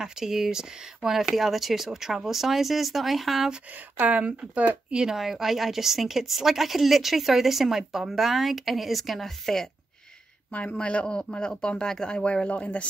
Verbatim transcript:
have to use one of the other two sort of travel sizes that I have. Um, but, you know, I, I just think it's like I could literally throw this in my bum bag and it is going to fit. My, my little my little bum bag that I wear a lot in the